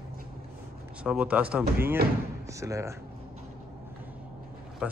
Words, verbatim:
Só botar as tampinhas, acelerar.